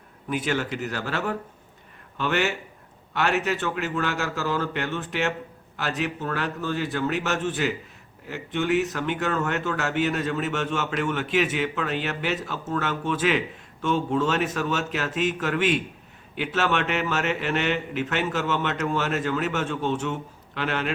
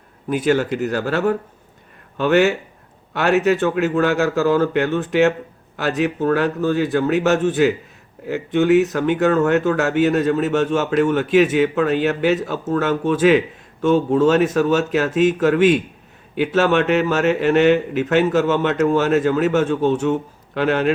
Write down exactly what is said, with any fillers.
નીચે લખી દીધા, બરાબર। હવે આ રીતે ચોકડી ગુણાકાર કરવાનું પહેલું સ્ટેપ, આ જે પૂર્ણાંકનો જે જમણી બાજુ છે, એકચ્યુઅલી સમીકરણ હોય તો ડાબી અને જમણી બાજુ આપણે એવું લખીએ છીએ, પણ અહીંયા બે જ અપૂર્ણાંકો છે તો ગુણવાની શરૂઆત ક્યાંથી કરવી એટલા માટે મારે એને ડિફાઇન કરવા માટે હું આને જમણી બાજુ કહું છું અને આને